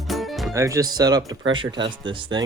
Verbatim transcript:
I've just set up to pressure test this thing.